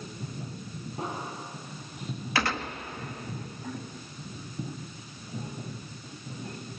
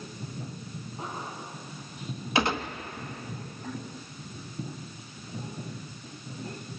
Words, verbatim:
(no speech)